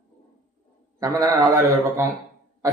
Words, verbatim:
நம்ம தானே நாலாறு ஒரு பக்கம்